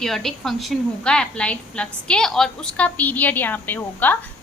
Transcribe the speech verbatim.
periodic function होगा applied flux के और उसका पीरियड यहाँ पे होगा